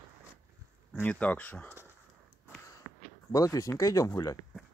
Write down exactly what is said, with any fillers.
не так что. Балатюсенька, идем гулять.